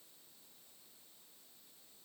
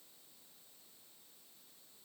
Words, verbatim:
(no speech)